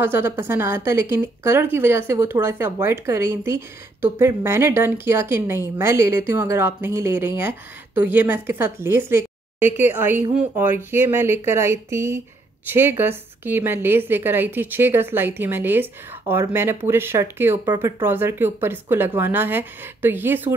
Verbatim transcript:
बहुत ज़्यादा पसंद आया था, लेकिन कलर की वजह से वो थोड़ा सा अवॉइड कर रही थी। तो फिर मैंने डन किया कि नहीं, मैं ले लेती हूँ अगर आप नहीं ले रही हैं। तो ये मैं इसके साथ लेस ले लेके आई हूँ, और ये मैं लेकर आई थी छः गज की मैं लेस लेकर आई थी, छः गज लाई थी मैं लेस, और मैंने पूरे शर्ट के ऊपर फिर ट्राउज़र के ऊपर इसको लगवाना है। तो ये सूट